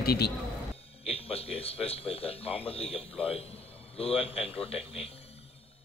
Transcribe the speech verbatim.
T. It must be expressed by the commonly employed Leuven and Rowe technique.